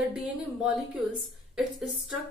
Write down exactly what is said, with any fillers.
The D N A molecules, its structure